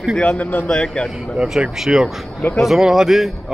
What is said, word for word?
diye annemden dayak yerdim ben. Yapacak bir şey yok. Bakalım. O zaman hadi